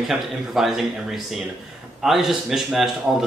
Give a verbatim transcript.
We kept improvising every scene. I just mishmashed all the